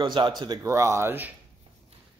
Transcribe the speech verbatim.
Goes out to the garage.